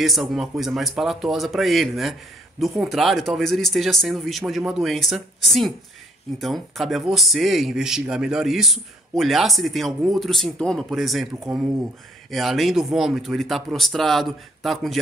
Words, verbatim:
alguma coisa mais palatosa para ele, né? Do contrário, talvez ele esteja sendo vítima de uma doença, sim. Então, cabe a você investigar melhor isso, olhar se ele tem algum outro sintoma, por exemplo, como é, além do vômito, ele está prostrado, está com